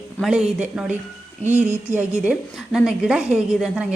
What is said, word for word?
ಮಳೆ ಇದೆ ನೋಡಿ, ಈ ರೀತಿಯಾಗಿದೆ. ನನ್ನ ಗಿಡ ಹೇಗಿದೆ ಅಂತ ನನಗೆ